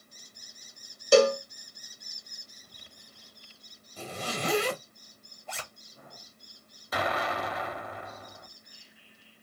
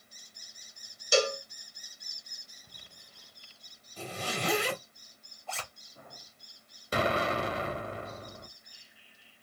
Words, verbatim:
(no speech)